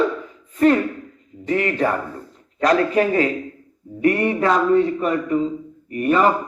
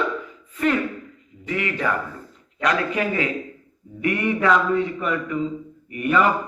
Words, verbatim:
फिर D W क्या लिखेंगे, D W is equal to F